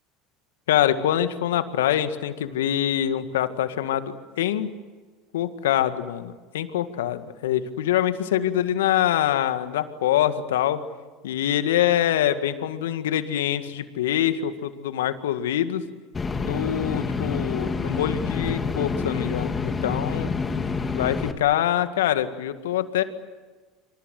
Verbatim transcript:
Cara, e quando a gente for na praia, a gente tem que ver um prato tá, chamado encocado, mano. Encocado. É, tipo, geralmente é servido ali na, na costa e tal. E ele é bem como ingredientes de peixe ou fruto do mar cozidos no, no molho de coco, se eu não me engano. Então, vai ficar, cara, eu tô até